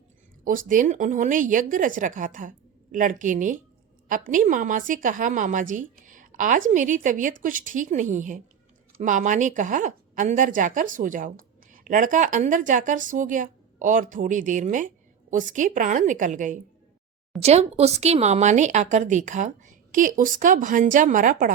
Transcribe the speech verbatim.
उस दिन उन्होंने यज्ञ रच रखा था। लड़के ने अपनी मामा से कहा, मामा जी आज मेरी तबीयत कुछ ठीक नहीं है। मामा ने कहा, अंदर जाकर सो जाओ। लड़का अंदर जाकर सो गया और थोड़ी देर में उसके प्राण निकल गए। जब उसके मामा ने आकर देखा कि उसका भांजा मरा पड़ा